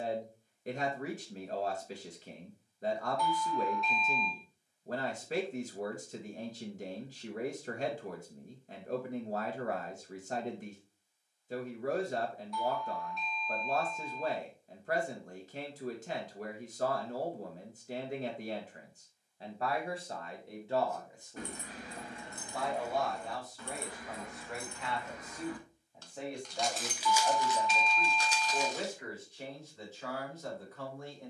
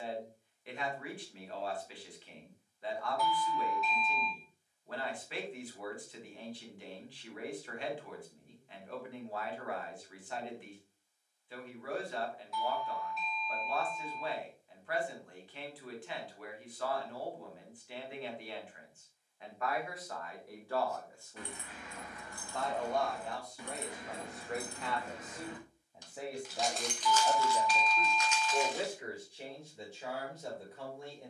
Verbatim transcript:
said, "It hath reached me, O auspicious king, that Abu Suwaid continued, When I spake these words to the ancient dame, she raised her head towards me, and opening wide her eyes, recited these. So he rose up and walked on, but lost his way, and presently came to a tent where he saw an old woman standing at the entrance, and by her side a dog asleep. By Allah, thou strayest from the straight path of sooth, and sayest that which is other than the truth. For whiskers change the charms of the comely in